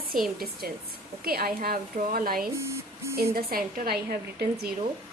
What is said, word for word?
same distance. Okay, I have draw a line in the center. I have written zero.